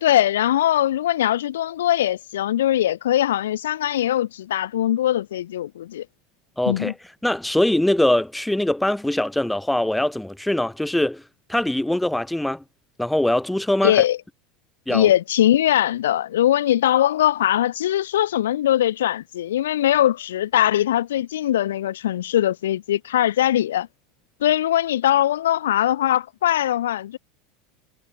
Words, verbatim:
对，然后如果你要去多伦多也行，就是也可以，好像有香港也有直达多伦多的飞机，我估计。嗯。OK，那所以那个去那个班夫小镇的话，我要怎么去呢？就是它离温哥华近吗？然后我要租车吗？还是也要？也挺远的。如果你到温哥华的话，其实说什么你都得转机，因为没有直达离它最近的那个城市的飞机卡尔加里。所以如果你到了温哥华的话，快的话就